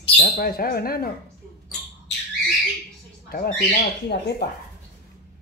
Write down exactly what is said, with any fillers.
Ya para eso, enano. Está vacilado aquí la Pepa.